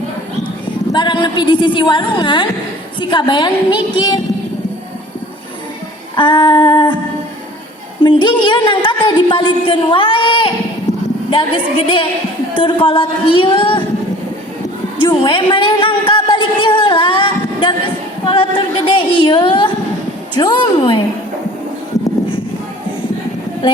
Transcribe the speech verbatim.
Barang nepi di sisi walungan, si kabayan mikir, uh, mending ieu nangka teh dipalitkeun wae. Da geus gede tur kolot ieu. Jung we maneh nangka balik ti heula, da geus kolot tur gede ieu. Jung we.